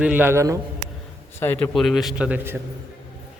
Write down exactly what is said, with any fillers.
Grill লাগানো, সাইডে পরিবেশটা দেখছেন।